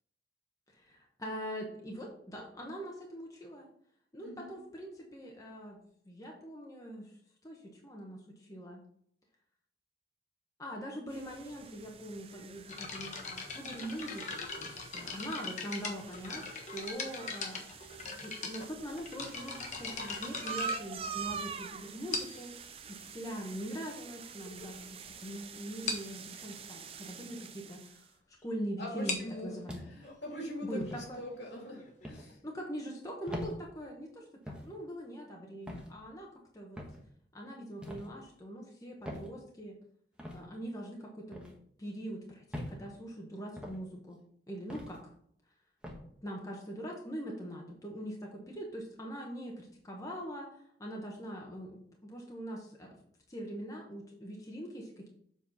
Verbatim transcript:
Э, и вот, да, она нас этому учила. Ну и Мгм. потом, в принципе, э, я помню, что ещё, чему она нас учила. А, даже были моменты, я помню, выборе музыки. То есть она вот нам дала понять, что, э, н на тот момент очень много, кстати, людей, молодых людей в музыку, учителям не нравилось, нам даже что-то не не совсем так. Когда были какие-то школьные А вечеринки, так почему? называемые. А почему так Было такое. жестоко? Ну, как не жестоко, но было такое, не то что так, ну, было не одобрение. А она как-то вот, она, видимо, поняла, что, ну, все подростки, а, они должны какой-то период пройти, когда слушают дурацкую музыку. Или, ну, как нам кажется дурацкой, но им это надо. То у них такой период. То есть она не критиковала, она должна, э, просто у нас, э, в те времена уч вечеринки, если каки